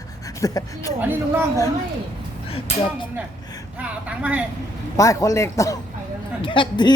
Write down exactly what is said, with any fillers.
อันนี้ลุงน้องผมลุงน้องผมเนี่ยถ้าเอาตังค์มาให้ป้ายคนเล็กต้องแดดดี